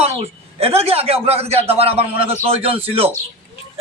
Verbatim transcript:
মানুষ এদেরকে আগে অগ্রগতি দেওয়ার আমার মনে হয় প্রয়োজন ছিল।